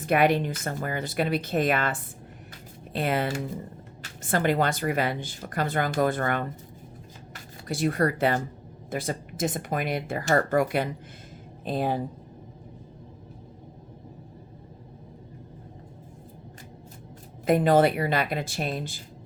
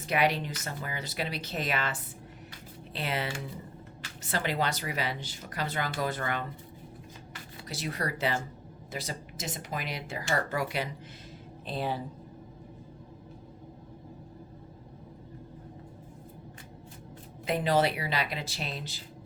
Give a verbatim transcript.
guiding you somewhere. There's going to be chaos, and somebody wants revenge. What comes around goes around, because you hurt them. They're so disappointed, they're heartbroken, and they know that you're not going to change.